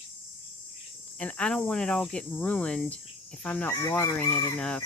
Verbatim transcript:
And I don't want it all getting ruined if I'm not watering it enough.